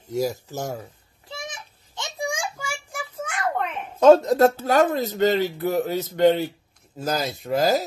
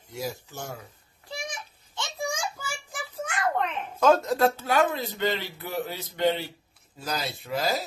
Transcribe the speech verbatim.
Yes, flower. It looks like the flower. Oh, that flower is very good. It's very nice, right?